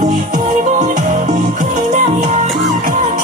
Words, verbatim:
(no speech)